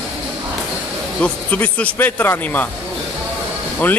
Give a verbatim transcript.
Du, du bist zu spät dran immer. Und